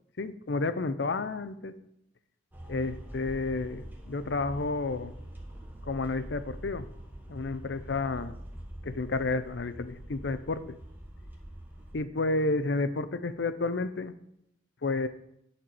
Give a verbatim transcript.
Sí, como te había comentado antes, este, yo trabajo como analista deportivo en una empresa que se encarga de eso, analizar distintos deportes. Y pues en el deporte que estoy actualmente, pues